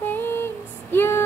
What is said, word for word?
face you